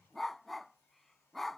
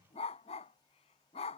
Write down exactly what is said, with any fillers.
(no speech)